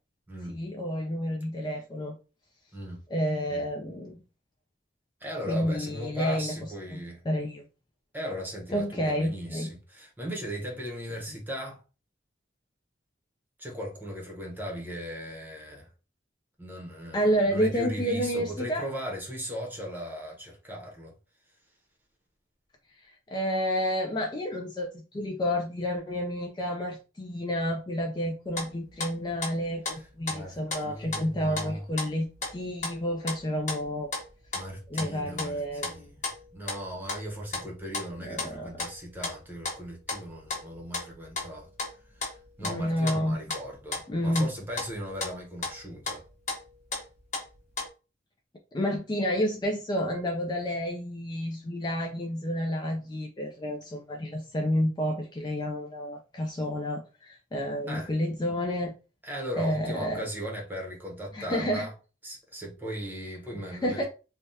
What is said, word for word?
Mh. Sì, ho il numero di telefono. Mh. Ehm E allora vabbè, se non lo quindi lei la passi posso poi contattare io. e allora senti, va tu va Okay, okay. benissimo. Ma invece dei tempi dell'università c'è qualcuno che frequentavi che non ehm, Allora, non dei hai più tempi rivisto? Potrei dell'università, provare sui social a cercarlo. ehm, ma io non so se tu ricordi la mia amica Martina, quella che conobbi in triennale, con cui insomma Martina. frequentavamo il collettivo, facevamo le Martina, varie, Martina. No, ma io forse in quel periodo non è che ti eh, frequentassi tanto, io il collettivo non, non l'ho mai frequentato. No, Martina non me la no, ricordo, ma mm. forse penso di non averla mai conosciuta. Martina, io spesso andavo da lei sui laghi, in zona laghi, per insomma rilassarmi un po', perché lei ha una casona eh, in Eh, quelle zone. e allora ottima Eh, occasione per ricontattarla, s- se poi, poi me, me-